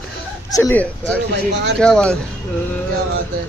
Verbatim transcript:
चलिए क्या बात क्या बात है।